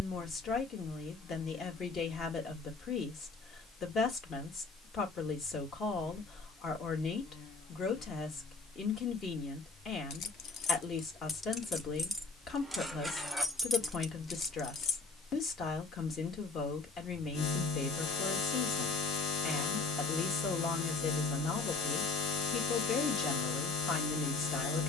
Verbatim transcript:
More strikingly than the everyday habit of the priest, the vestments, properly so called, are ornate, grotesque, inconvenient, and, at least ostensibly, comfortless to the point of distress. New style comes into vogue and remains in favor for a season, and, at least so long as it is a novelty, people very generally find the new style